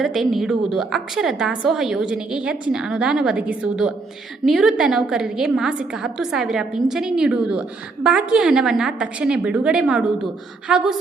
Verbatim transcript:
ಭದ್ರತೆ ನೀಡುವುದು, ಅಕ್ಷರ ದಾಸೋಹ ಯೋಜನೆಗೆ ಹೆಚ್ಚಿನ ಅನುದಾನ ಒದಗಿಸುವುದು, ನಿವೃತ್ತ ನೌಕರರಿಗೆ ಮಾಸಿಕ ಹತ್ತು ಸಾವಿರ ಪಿಂಚಣಿ ನೀಡುವುದು, ಬಾಕಿ ಹಣವನ್ನು ತಕ್ಷಣ ಬಿಡುಗಡೆ ಮಾಡುವುದು ಹಾಗೂ